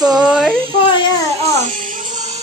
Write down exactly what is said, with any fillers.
Foi? Foi, é, ó.